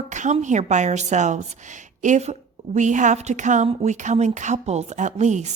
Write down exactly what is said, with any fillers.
come here by ourselves. If we have to come, we come in couples at least.